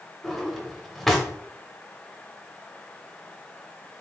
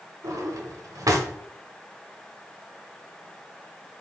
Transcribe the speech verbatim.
(no speech)